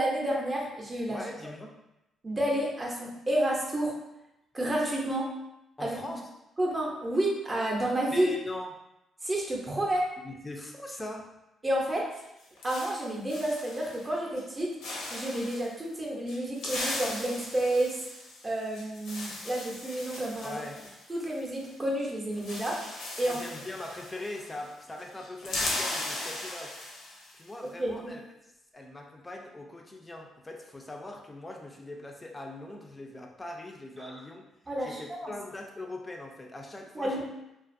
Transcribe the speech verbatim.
L'année dernière, j'ai eu la chance ouais, d'aller à son Eras Tour gratuitement. En France? Copain, oui, à, dans ma ville. Non. Si, je te promets. Mais c'est fou ça. Et en fait, avant j'aimais déjà, c'est-à-dire que quand j'étais petite, j'aimais déjà toutes ces, les musiques connues comme Blank Space, euh, là j'ai plus les noms comme par ouais. Toutes les musiques connues, je les aimais déjà. Et en... J'aime bien ma préférée, ça, ça reste un peu classique. Puis moi, okay. Vraiment, elle, elle m'accompagne au quotidien. En fait, il faut savoir que moi, je me suis déplacé à Londres, je l'ai vu à Paris, je l'ai vu à Lyon. Oh, j'ai fait plein de dates européennes en fait. À chaque fois, ouais.